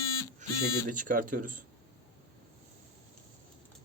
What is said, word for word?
Şu şekilde çıkartıyoruz.